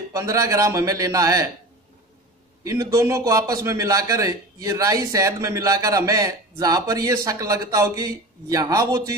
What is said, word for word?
पंद्रह ग्राम हमें लेना है। इन दोनों को आपस में मिलाकर ये राई शहद में मिलाकर हमें जहां पर ये शक लगता हो कि यहाँ वो चीज